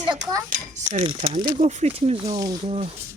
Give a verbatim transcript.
Sarı bir tane de gofretimiz oldu.